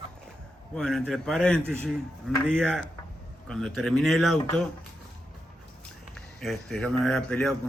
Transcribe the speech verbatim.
Bueno, entre paréntesis, un día, cuando terminé el auto, este, yo me había peleado con